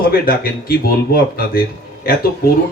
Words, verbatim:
ভাবে ডাকেন, কি বলবো আপনাদের, এত করুণ